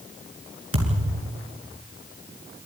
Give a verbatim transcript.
(no speech)